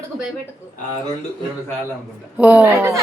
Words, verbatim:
రెండు రెండు సార్లు అనుకుంటా.